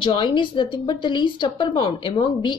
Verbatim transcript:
join is nothing but the least upper bound among B